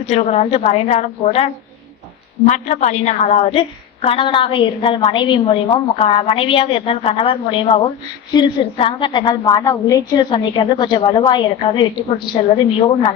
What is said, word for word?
திருக்குறள் வந்து மறைந்தாலும் கூட மற்ற பாலினம், அதாவது கணவனாக இருந்தால் மனைவி மூலியமும், மனைவியாக இருந்தால் கணவர் மூலியமாகவும் சிறு சிறு சங்கடங்கள், மன உளைச்சல் சந்திக்கிறது கொஞ்சம் வலுவாக இருக்காது விட்டு கொடுத்து செல்வது மிகவும்